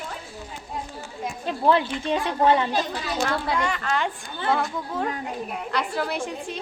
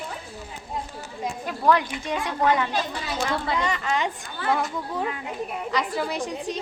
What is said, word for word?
বল ডিটেলসে বল। আমরা আজ মহাপ্রভুর আশ্রমে এসেছি।